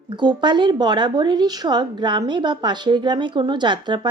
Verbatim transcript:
গোপালের বরাবরেরই শখ গ্রামে বা পাশের গ্রামে কোনো যাত্রাপালা